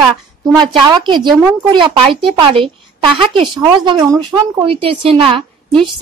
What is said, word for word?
তোমার চাওয়াকে যেমন করিয়া পাইতে পারে তাহাকে সহজভাবে অনুসরণ করিতেছে না, নিশ্চয়